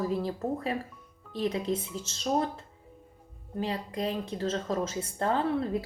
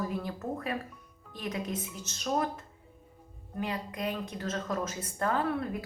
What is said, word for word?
Вінні-Пухи. І такий світшот, м'якенький, дуже хороший стан. Від